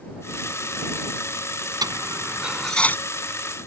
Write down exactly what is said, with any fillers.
(no speech)